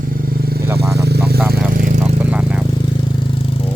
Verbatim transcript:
นี่เรามากับน้องตั้มนะครับนี่น้องต้นมันนะครับโอ้